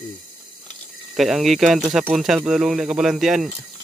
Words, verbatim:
Kay ang gikan to sa punsan padulong ni kabalantian.